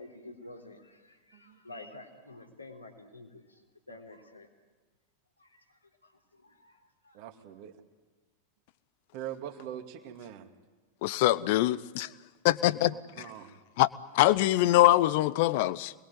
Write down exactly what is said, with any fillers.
it wasn't like in the same like in English, if that makes sense. I feel it. Harold Buffalo Chicken Man. What's up, dude? how, how'd you even know I was on Clubhouse?